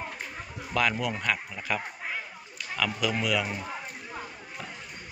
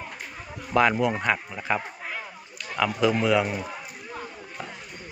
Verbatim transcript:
บ้านม่วงหักนะครับอำเภอเมือง